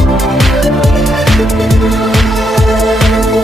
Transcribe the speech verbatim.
(no speech)